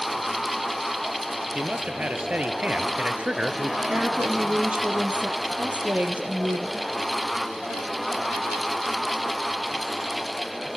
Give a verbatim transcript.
He must have had a steady hand and a trigger who carefully arranged the wingtip, cross-legged and moving.